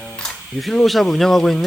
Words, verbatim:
이 휠로샵을 운영하고 있는